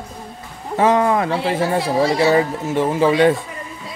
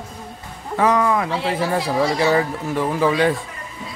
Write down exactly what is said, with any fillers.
No, nunca hice eso, en realidad quiero ver un, un doblez.